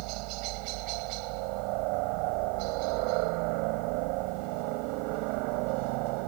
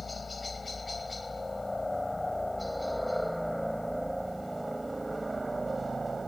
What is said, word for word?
(no speech)